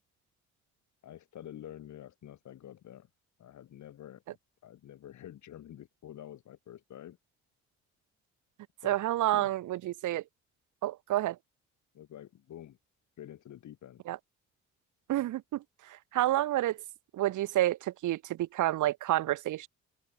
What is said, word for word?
I started learning it as soon as I got there. I had never, I'd never heard German before. That was my first time. So how long would you say it? Oh, go ahead. It was like, boom, straight into the deep end. Yep. How long would it, would you say it took you to become like conversational?